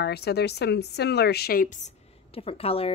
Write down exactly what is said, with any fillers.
So there's some similar shapes, different colors.